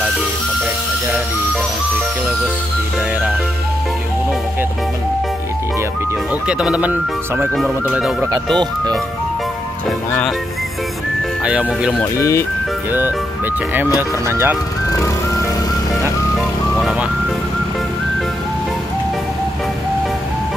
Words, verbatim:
Lagi pabrik aja di Jalan Kerikil ya bos, di daerah Gunung. Oke teman-teman, ini dia videonya. Oke teman-teman, assalamualaikum warahmatullahi wabarakatuh. Yo, cuma ayah mobil moli, yo B C M ya Kernanjak. Nah, mau nama